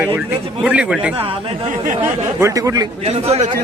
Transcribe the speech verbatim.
गोल्टी कुठली गोल्टी गोल्टी कुठली